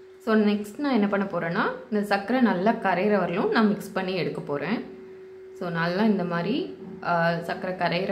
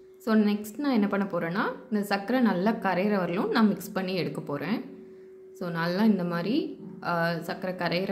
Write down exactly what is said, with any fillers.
So next நான் என்ன பண்ண போகிறேன்னா இந்த சர்க்கரை நல்லா கரையிற வரலும் நான் மிக்ஸ் பண்ணி எடுக்க போகிறேன். ஸோ நல்லா இந்த மாதிரி சர்க்கரை கரையிற